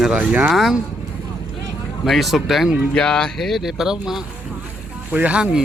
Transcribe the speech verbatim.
Ayan. May isog din biyahe. Di para ma... Kuya hangin.